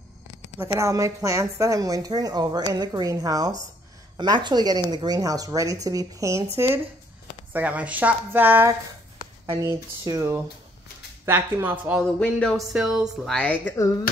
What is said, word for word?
Look at all my plants that I'm wintering over in the greenhouse. I'm actually getting the greenhouse ready to be painted. So I got my shop vac. I need to vacuum off all the windowsills like